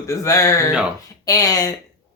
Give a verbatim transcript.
deserve. No. And